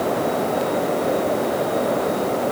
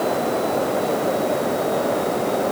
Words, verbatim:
(no speech)